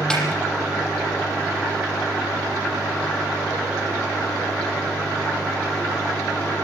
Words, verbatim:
(no speech)